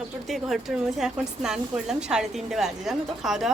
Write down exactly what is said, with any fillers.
তারপর দিয়ে ঘরটার মধ্যে এখন স্নান করলাম, সাড়ে তিনটে বাজে, জানো তো। খাওয়া দাওয়া